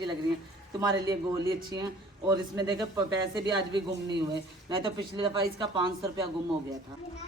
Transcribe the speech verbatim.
लग रही हैं, तुम्हारे लिए गोली अच्छी हैं। और इसमें देखो पैसे भी आज भी गुम नहीं हुए, नहीं तो पिछली दफ़ा इसका पाँच सौ रुपया गुम हो गया था।